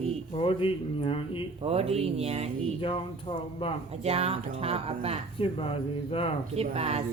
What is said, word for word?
ဘောဓိဉာဏ်ဤဘောဓိဉာဏ်ဤအကြောင်းထောက်ပံ့အကြောင်းထောက်အပံ့ဖြစ်ပါစေသောဖြစ်ပါ